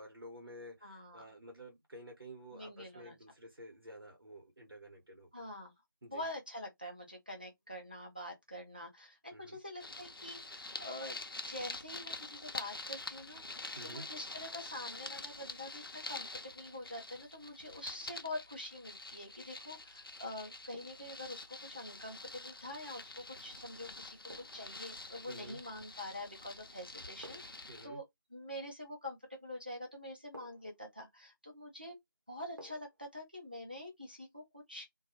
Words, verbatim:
और लोगों में हाँ, अ, मतलब कहीं न कहीं वो आपस मिंगल में होना एक-दूसरे चाहते से ज़्यादा वो इंटरकनेक्टेड हो पाए। हाँ, जी। बहुत अच्छा लगता है मुझे कनेक्ट करना, बात करना। एंड हुँ, मुझे हुँ। ऐसा लगता है कि अ, जैसे ही मैं किसी से बात करती हूँ ना, हुँ, तो वो हुँ। जिस तरह का सामने वाला बंदा भी इतना कंफर्टेबल हो जाता है ना, तो मुझे उससे बहुत खुशी मिलती है कि देखो अ, कहीं न कहीं अगर उसको कुछ अनकंफर्टेबल था या उसको कुछ समझो किसी को कुछ चाहिए और वो हुँ, हुँ। नहीं माँग पा रहा है बिकॉज़ ऑफ हेसिटेशन, हुँ, हुँ। तो मेरे से वो कंफर्टेबल हो जाएगा तो मेरे से माँग लेता था। तो मुझे बहुत अच्छा लगता था कि मैंने किसी को कुछ